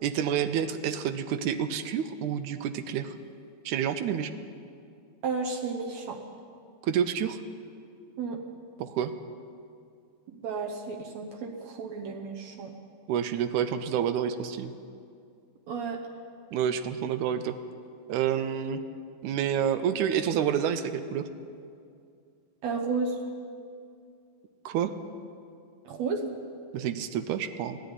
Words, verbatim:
Et t'aimerais bien être, être du côté obscur ou du côté clair? Chez les gentils ou les méchants? Euh, chez les méchants. Côté obscur? Mm. Pourquoi? Bah, c'est- ils sont plus cool, les méchants. Ouais, je suis d'accord avec en plus Dark Vador, ils sont stylés. Ouais. Ouais, je suis complètement d'accord avec toi. Euh, mais euh, ok, ok. Et ton sabre laser, il serait quelle couleur? Euh, rose. Quoi? Rose? Mais ça existe pas, je crois.